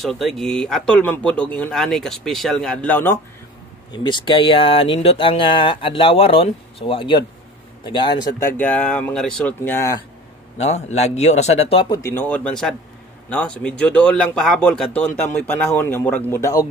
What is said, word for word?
So tay gi atol man pud og ingon ani ka special nga adlaw no. Imbis kay uh, nindot ang uh, adlaw ron, so wa gyud. Tagaan sa taga mga result nga no, lagyo ra sad ato pud tinuod man sad. No, so medyo dool lang pahabol kadtuon ta moy panahon nga murag mudaog